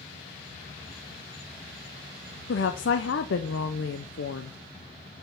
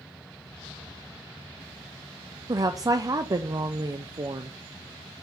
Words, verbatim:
Perhaps I have been wrongly informed.